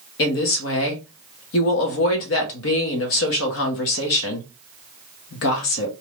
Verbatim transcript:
In this way, you will avoid that bane of social conversation, gossip.